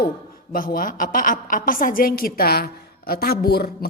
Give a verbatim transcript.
bahwa apa apa saja yang kita uh, tabur